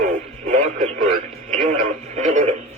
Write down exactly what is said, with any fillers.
Marcusburg, Gilham, Deliver.